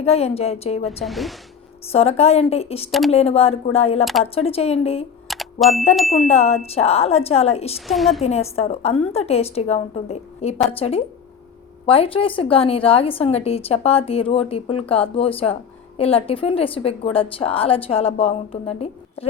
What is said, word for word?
Enjoy చేయవచ్చండి. సొరకాయ అంటే ఇష్టం లేని వారు కూడా ఇలా పచ్చడి చేయండి, వద్దనకుండా చాలా చాలా ఇష్టంగా తినేస్తారు, అంత టేస్టీగా ఉంటుంది ఈ పచ్చడి. వైట్ రైస్ కానీ రాగి సంగటి, చపాతీ, రోటీ, పుల్కా, దోశ ఇలా టిఫిన్ రెసిపీకి కూడా చాలా చాలా బాగుంటుందండి.